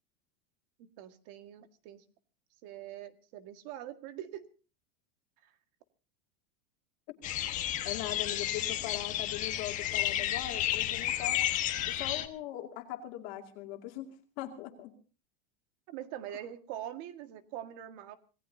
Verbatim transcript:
Então, você tem, você tem, você é, você é abençoada por Deus. É nada, amiga. Deixa eu parar a academia igual eu tô parada agora. Eu prefiro só, só o, a capa do Batman, igual a pessoa fala. Ah, mas então, mas aí ele come, né, você come normal.